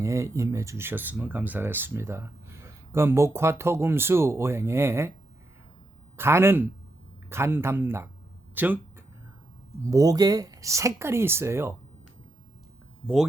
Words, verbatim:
임해 주셨으면 감사하겠습니다. 그 목화 토금수 오행에 간은 간담락, 즉 목에 색깔이 있어요. 목